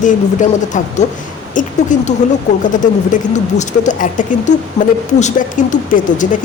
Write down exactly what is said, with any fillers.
এই মুভিটার মধ্যে থাকতো একটু কিন্তু হলো কলকাতাতে মুভিটা কিন্তু বুস্ট পেতো, একটা কিন্তু মানে পুশব্যাক কিন্তু পেতো, যেটা